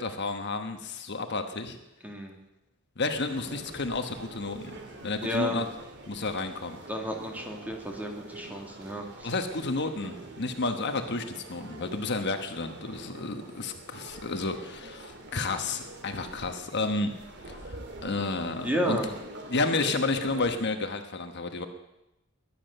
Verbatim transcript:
Erfahrung haben, das ist so abartig. Mhm. Werkstudent muss nichts können, außer gute Noten. Wenn er gute ja. Noten hat, muss er reinkommen. Dann hat man schon auf jeden Fall sehr gute Chancen, ja. Was heißt gute Noten? Nicht mal so einfach Durchschnittsnoten, weil du bist ein Werkstudent. Du bist, ist, ist, also krass, einfach krass. Ähm, äh, ja. Die haben mir nicht, aber nicht genommen, weil ich mehr Gehalt verlangt habe. Die